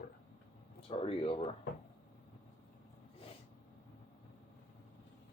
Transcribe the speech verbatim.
It's already over.